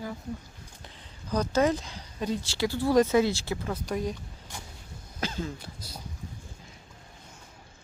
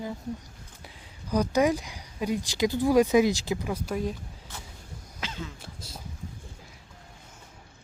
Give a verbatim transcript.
Готель Річки. Тут вулиця Річки просто є.